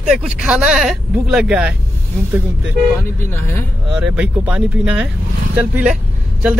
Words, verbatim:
कुछ खाना है, भूख लग गया है घूमते घूमते। पानी पीना है। अरे भाई को पानी पीना है, चल पी ले चल।